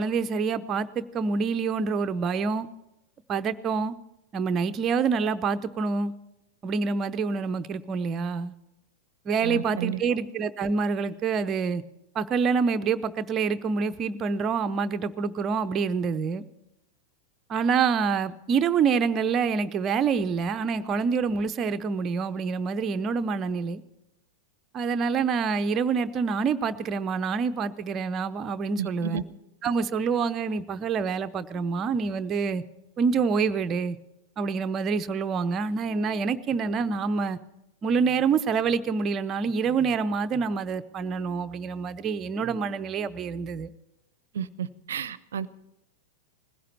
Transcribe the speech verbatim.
குழந்தைய சரியா பார்த்துக்க முடியலையோன்ற ஒரு பயம், பதட்டம், நம்ம நைட்லயாவது நல்லா பார்த்துக்கணும், அப்படிங்கிற மாதிரி ஒண்ணு நமக்கு இருக்கும் இல்லையா? வேலை ம். பார்த்துக்கிட்டே கண்டிப்பா. இருக்கிற தாய்மார்களுக்கு அது பகல்ல நம்ம எப்படியோ பக்கத்துல இருக்க முடியும், ஃபீட் பண்றோம், அம்மா கிட்ட குடுக்குறோம், அப்படி இருந்தது. ஆனா, இரவு நேரங்கள்ல எனக்கு வேலை இல்ல. ஆனா, என் குழந்தையோட முழுசா இருக்க முடியும் அப்படிங்கிற மாதிரி என்னோட மனநிலை. அதனால நான் இரவு நேரத்தில நானே பார்த்துக்கிறேன்ம்மா, நானே பார்த்துக்கிறேன் நான் வ அப்படின்னு சொல்லுவேன். அவங்க சொல்லுவாங்க, "நீ பகல்ல வேலை பார்க்குறம்மா, நீ வந்து கொஞ்சம் ஓய்வு எடு." அப்படிங்கிற மாதிரி சொல்லுவாங்க. ஆனா என்ன எனக்கு என்னன்னா, நாம முழு நேரமும் செலவழிக்க முடியலனாலும், இரவு நேரமாவது நம்ம அத பண்ணணும் அப்படிங்கிற மாதிரி என்னோட மனநிலை அப்படி இருந்தது. அத்